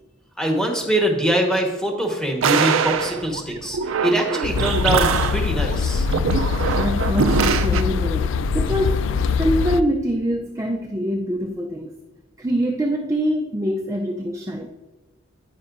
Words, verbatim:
I once made a D I Y photo frame using popsicle sticks. It actually turned out pretty nice. That must be really good because simple materials can create beautiful things. Creativity makes everything shine.